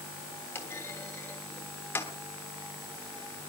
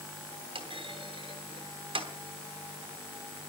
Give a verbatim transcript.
(no speech)